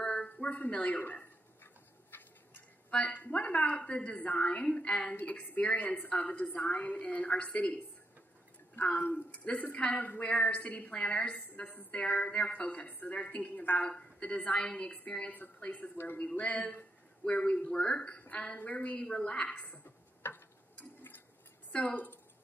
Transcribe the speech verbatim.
we're familiar with. But what about the design and the experience of a design in our cities? Um, this is kind of where city planners, this is their, their focus. So they're thinking about the design and the experience of places where we live, where we work, and where we relax. So